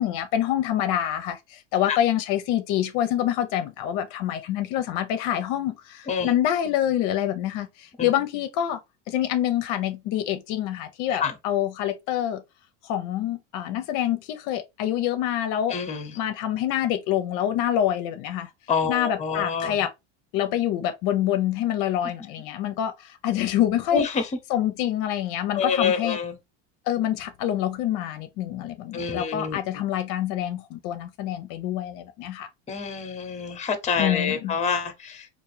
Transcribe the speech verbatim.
อย่างเงี้ยเป็นห้องธรรมดาค่ะแต่ว่าก็ยังใช้ ซี จี ช่วยซึ่งก็ไม่เข้าใจเหมือนกันว่าแบบทำไมทั้งๆที่เราสามารถไปถ่ายห้องนั้นได้เลยหรืออะไรแบบนี้ค่ะหรือบางทีก็อาจจะมีอันนึงค่ะใน de-aging อะค่ะที่แบบเอาคาแรคเตอร์ของอ่านักแสดงที่เคยอายุเยอะมาแล้วมาทำให้หน้าเด็กลงแล้วหน้าลอยอะไรแบบนี้ค่ะหน้าแบบปากขยับแล้วไปอยู่แบบบนๆให้มันลอยๆหน่อยอะไรเงี้ยมันก็อาจจะดูไม่ค่อยสมจริงอะไรอย่างเงี้ยมันก็ทำให้เออมันชักอารมณ์เราขึ้นมานิดนึงอะไรแบบนี้แล้วก็อาจจะทำลายการแสดงของตัวนักแสดงไปด้วยอะไรแบบนี้ค่ะอืมเข้าใจเลยเพราะว่า